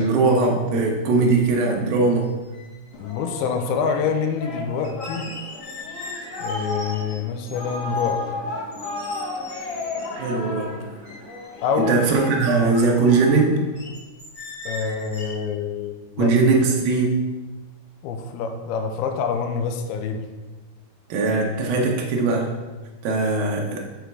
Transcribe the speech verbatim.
بروفا كوميدي كده دراما. بص انا بصراحه جاي مني دلوقتي إيه مثلا رعب. حلو. او انت اتفرجت على ذا كونجينينج؟ آه... كونجينينج ثلاثة. اوف لا، ده انا اتفرجت على ون بس تقريبا. انت فايتك كتير بقى. انت